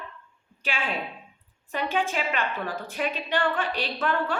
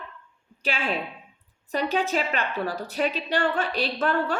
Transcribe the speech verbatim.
क्या है, संख्या छः प्राप्त होना। तो छः कितना होगा, एक बार होगा,